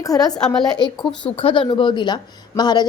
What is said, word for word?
खरंच आम्हाला एक खूप सुखद अनुभव दिला महाराज